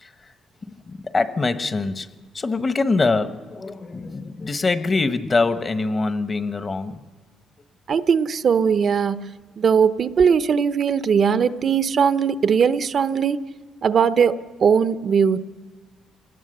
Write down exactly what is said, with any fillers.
That makes sense. So people can uh, disagree without anyone being wrong. I think so, yeah. Though people usually feel reality strongly, really strongly about their own view.